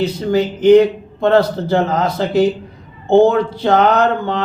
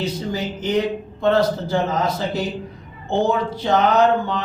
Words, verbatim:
इसमें एक परस्त जल आ सके और चार